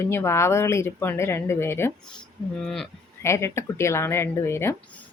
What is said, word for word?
കുഞ്ഞു വാവകൾ ഇരിപ്പുണ്ട് രണ്ടുപേരും. ഇരട്ട കുട്ടികളാണ് രണ്ടുപേരും.